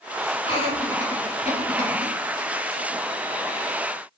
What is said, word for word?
(no speech)